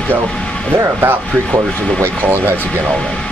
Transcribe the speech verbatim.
Go, and they're about three quarters of the way qualified again already.